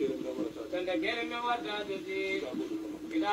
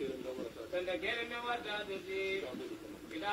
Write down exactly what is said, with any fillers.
Tanda kere me wata de